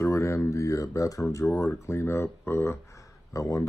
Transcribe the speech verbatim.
threw it in the uh, bathroom drawer to clean up uh, uh, one